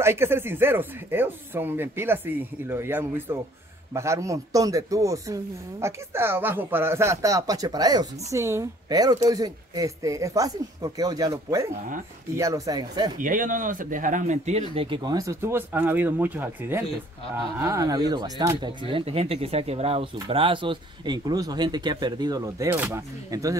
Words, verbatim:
Hay que ser sinceros, ellos son bien pilas y, y lo, ya hemos visto bajar un montón de tubos. Uh-huh. Aquí está abajo, para, o sea, está Apache para ellos. Sí. Pero todos dicen, este, es fácil porque ellos ya lo pueden. Ajá. Y ya lo saben hacer. Y ellos no nos dejarán mentir de que con estos tubos han habido muchos accidentes. Sí. Ajá, Ajá, han habido bastantes accidentes. Gente que se ha quebrado sus brazos e incluso gente que ha perdido los dedos. ¿va? Sí. Entonces